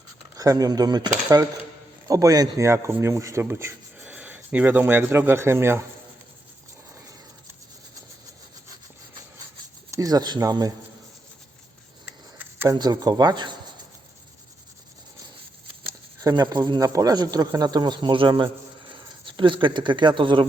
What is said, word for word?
chemią do mycia felg. Obojętnie jaką, nie musi to być nie wiadomo jak droga chemia. I zaczynamy pędzelkować. Chemia powinna poleżeć trochę, natomiast możemy spryskać tak jak ja to zrobiłem.